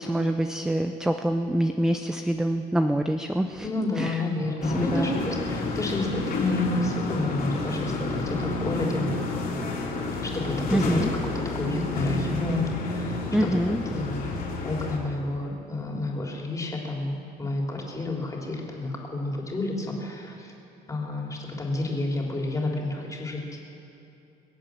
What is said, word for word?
может быть, в теплом месте с видом на море еще. Ну да, наверное. Всегда. Даже если это не высоко, даже если это где-то в городе, чтобы это познать какой-то такой вид, что-то окна моего, моего жилища, там, моей квартиры выходили там, на какую-нибудь улицу, чтобы там деревья были. Я, например, хочу жить